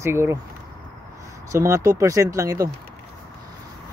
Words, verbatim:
siguro. So mga two percent lang ito.